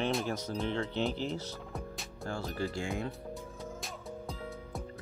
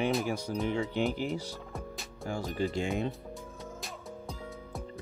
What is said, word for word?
Against the New York Yankees. That was a good game.